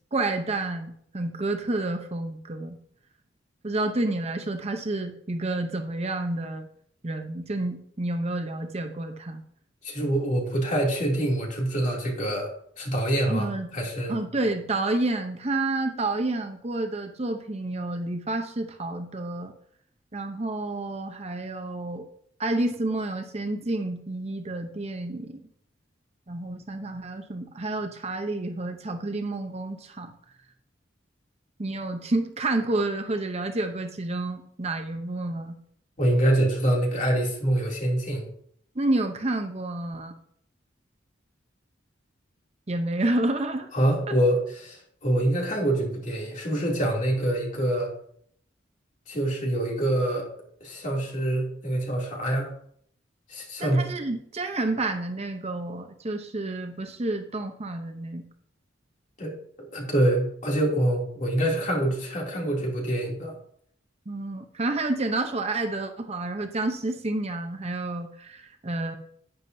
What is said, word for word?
怪诞、很哥特的风格。不知道对你来说他是一个怎么样的人？就你你有没有了解过他？其实我我不太确定，我知不知道这个是导演吗？呃，还哦，是对，导演他导演过的作品有《理发师陶德》，然后还有《爱丽丝梦游仙境一》的电影，然后我想想还有什么，还有《查理和巧克力梦工厂》。你有听看过或者了解过其中哪一部吗？我应该只知道那个《爱丽丝梦游仙境》。那你有看过吗？也没有。啊，我我应该看过这部电影，是不是讲那个一个就是有一个像是那个叫啥呀？像但它是真人版的那个哦，就是不是动画的那个。呃对，而且我我应该是看过看看过这部电影的。嗯，反正还有剪刀手爱德华，然后僵尸新娘，还有呃